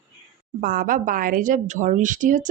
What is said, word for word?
বাবা, বাইরে যা ঝড় বৃষ্টি হচ্ছে,